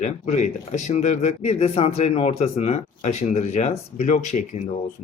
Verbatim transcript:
Burayı da aşındırdık. Bir de santralin ortasını aşındıracağız. Blok şeklinde olsun